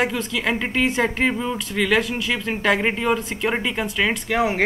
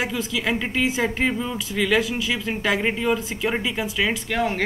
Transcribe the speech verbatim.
कि उसकी entities, attributes, relationships, integrity और सिक्योरिटी कंस्ट्रेंट्स क्या होंगे।